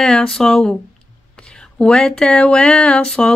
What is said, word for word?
صو وتواصوا